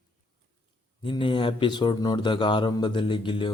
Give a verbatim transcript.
ನಿನ್ನೆಯ ಎಪಿಸೋಡ್ ನೋಡ್ದಾಗ ಆರಂಭದಲ್ಲಿ ಗಿಲ್ಲಿ